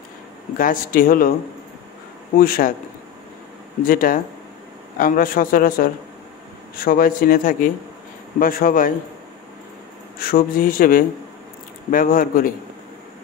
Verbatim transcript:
গাছটি হলো পুঁই শাক, যেটা আমরা সচরাচর সবাই চিনে থাকি বা সবাই সবজি হিসেবে ব্যবহার করি।